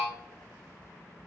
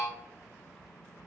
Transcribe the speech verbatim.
(no speech)